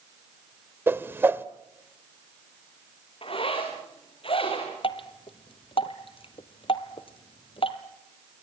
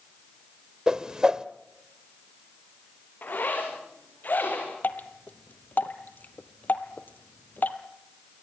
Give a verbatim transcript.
(no speech)